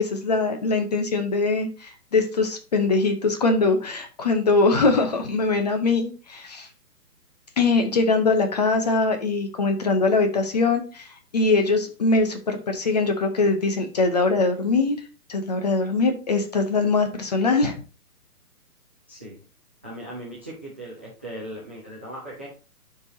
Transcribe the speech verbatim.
Esa es la la intención de de estos pendejitos cuando cuando me ven a mí, eh, llegando a la casa y como entrando a la habitación, y ellos me superpersiguen. Yo creo que dicen: "Ya es la hora de dormir, ya es la hora de dormir, esta es la almohada personal". Sí. A mí a mí mi chiquitil, este, el mi nietecito más pequeño